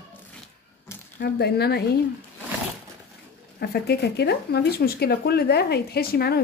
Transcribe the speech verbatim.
هبدا ان انا ايه افككها كده، مفيش مشكله، كل ده هيتحشي معانا